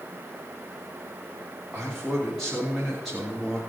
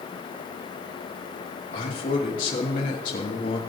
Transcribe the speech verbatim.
I thought at some minutes on the walk